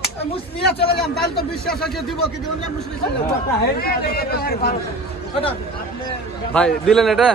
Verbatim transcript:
মুসলিয়া চলে যান, তাহলে তো বিশ্বাস আছে দিব কি দিব না মুসলি চলে যান। ভাই দিলেন এটা